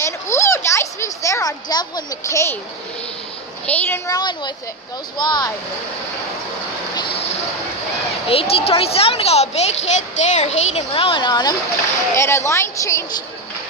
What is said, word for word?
And, ooh, nice moves there on Devlin McCabe. Hayden rolling with it. Goes wide. eighteen twenty-seven to go. A big hit there. Hayden rolling on him. And a line change